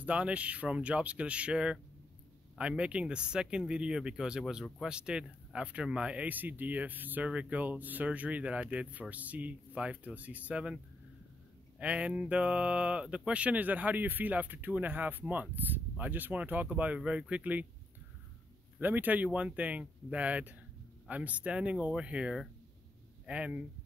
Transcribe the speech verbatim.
Danish from Job Skills Share. I'm making the second video because it was requested after my A C D F cervical surgery that I did for C five till C seven. And uh, the question is that how do you feel after two and a half months? I just want to talk about it very quickly. Let me tell you one thing, that I'm standing over here and